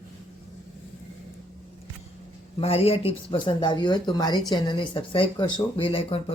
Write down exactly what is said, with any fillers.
મારી આ ટિપ્સ પસંદ આવી હોય તો મારી ચેનલને સબસ્ક્રાઈબ કરશો, બેલ આઇકોન પર